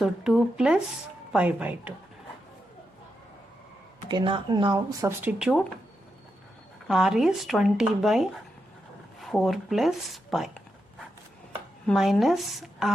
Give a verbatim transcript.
So two plus pi by two. Okay, now, now substitute. R is twenty by four plus pi minus R.